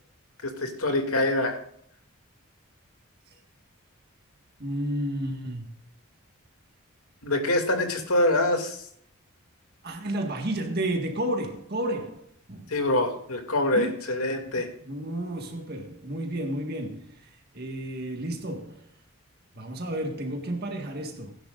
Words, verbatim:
esta histórica era. Mm. ¿De qué están hechas todas las? Ah, las vajillas de, de cobre, cobre. Sí, bro, del cobre, ¿Sí? excelente. Uh, súper, muy bien, muy bien. Eh, listo. Vamos a ver, tengo que emparejar esto.